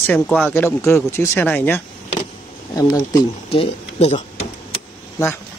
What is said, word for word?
Xem qua cái động cơ của chiếc xe này nhá. Em đang tìm cái... Đây rồi. Nào,